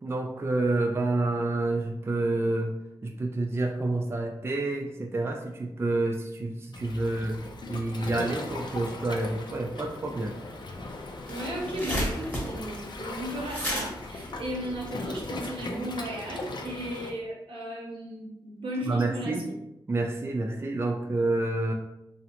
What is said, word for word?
Donc, euh, ben, je peux, je peux te dire comment ça a été, et cetera. Si tu peux, si tu, si tu veux y aller, donc euh, je peux aller avec toi, il n'y a pas de problème. Ouais, ok, bah écoute, on, on fera ça. Et en attendant, je te dirai bon voyage et euh, bonne Ben, chance pour la merci, suite. merci, merci. Donc, euh,